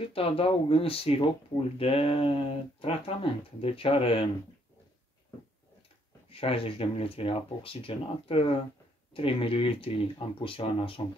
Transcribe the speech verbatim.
Cât adaug în siropul de tratament. Deci are șaizeci de mililitri apă oxigenată, trei mililitri am pus eu anason